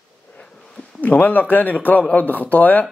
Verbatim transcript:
ومن لقياني بقراب الأرض خطايا